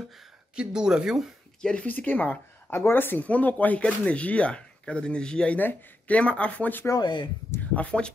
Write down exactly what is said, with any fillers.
que dura, viu? Que é difícil de queimar. Agora sim, quando ocorre queda de energia, queda de energia aí, né? Queima a fonte P O E. A fonte